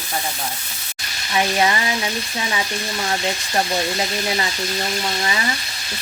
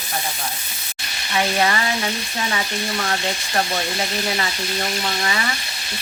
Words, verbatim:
palabas. Ayan, na-mix na natin yung mga vegetable. Ilagay na natin yung mga